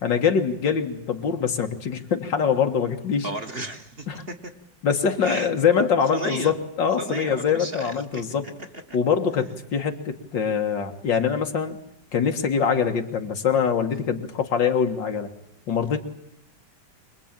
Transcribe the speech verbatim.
انا جالي جالي الدبور، بس ما كانش جالي الحلوه برضه، ما جاتليش. فبرضه بس احنا زي ما انت ما عملت صينيه بالظبط، اه صينيه صينيه ما زي ما انت ما تخشها. عملت بالظبط. وبرضه كانت في حته، آه، يعني انا مثلا كان نفسي اجيب عجله جدا، بس انا والدتي كانت بتخاف عليا قوي من العجله وما رضيتش.